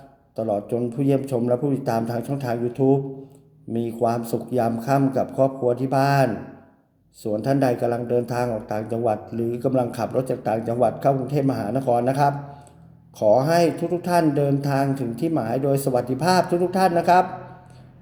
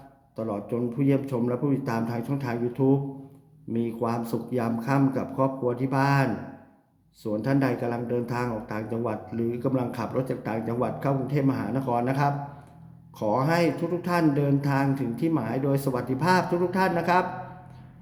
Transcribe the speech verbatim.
ตลอดจนผู้เยี่ยมชมและผู้ติดตามทางช่องทาง YouTube มีความสุขยามค่ำกับครอบครัวที่บ้านส่วนท่านใดกำลังเดินทางออกต่างจังหวัดหรือกำลังขับรถจากต่างจังหวัดเข้ากรุงเทพมหานครนะครับขอให้ทุกๆท่านเดินทางถึงที่หมายโดยสวัสดิภาพทุกๆท่านนะครับ